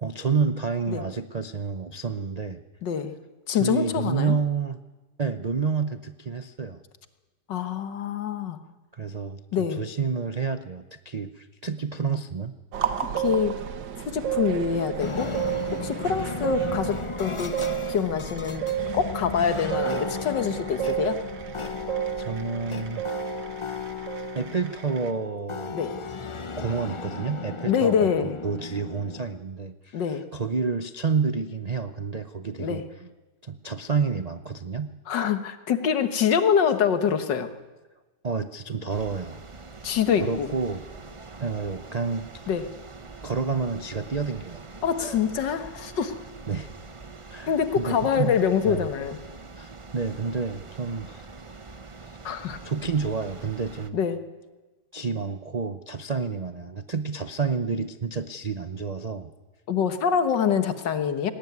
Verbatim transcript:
어 저는 다행히 네. 아직까지는 없었는데 네. 진짜 주위에 몇 훔쳐가나요? 명 예 몇 명한테 듣긴 했어요. 아. 그래서 좀 네. 조심을 해야 돼요. 특히 특히 프랑스는. 특히 수집품 유의해야 되고 혹시 프랑스 가셨던 곳 기억나시는 꼭 가 봐야 될 만한 데 추천해 주실 데 있으세요? 저는 에펠타워 네. 공원 있거든요. 에펠타워가 네네. 그 주위에 공원이 쫙 있는데 네. 거기를 추천드리긴 해요. 근데 거기 되게 네. 좀 잡상인이 많거든요. 듣기론 지저분하다고 들었어요. 어 진짜 좀 더러워요. 쥐도 있고. 더럽고 예 그냥 네. 걸어가면은 쥐가 뛰어다녀요. 아 진짜요? 네. 근데 꼭 근데 가 봐야 될 네. 명소잖아요. 네 근데 좀 좋긴 좋아요. 근데 좀 네. 쥐 많고 잡상인이 많아요. 근데 특히 잡상인들이 진짜 질이 안 좋아서 뭐 사라고 하는 잡상인이요?